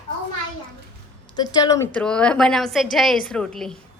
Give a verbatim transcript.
તો ચલો મિત્રો હવે બનાવશે જયેશ રોટલી.